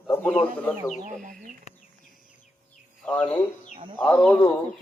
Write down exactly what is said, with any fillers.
డబ్బునోడు పిల్లలు చదువుతారు. కానీ ఆ రోజు